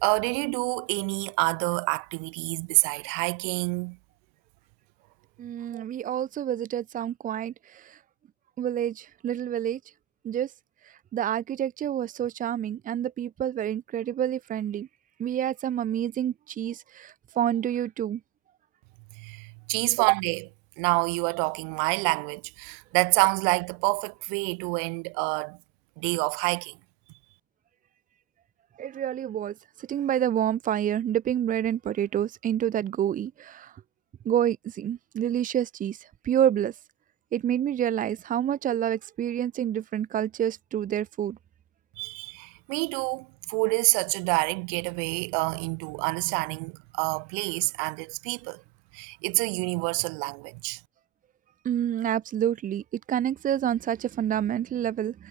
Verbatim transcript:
Uh, did you do any other activities beside hiking? Mm, we also visited some quiet village, little village. Just the architecture was so charming and the people were incredibly friendly. We had some amazing cheese fondue too. Cheese fondue. Now you are talking my language. That sounds like the perfect way to end a day of hiking. It really was. Sitting by the warm fire, dipping bread and potatoes into that gooey, gooey, delicious cheese, pure bliss. It made me realize how much I love experiencing different cultures through their food. Me too. Food is such a direct getaway uh, into understanding a place and its people. It's a universal language. Mm, absolutely. It connects us on such a fundamental level.